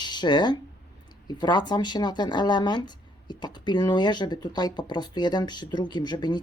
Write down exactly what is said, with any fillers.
trzy i wracam się na ten element i tak pilnuję, żeby tutaj po prostu jeden przy drugim, żeby nic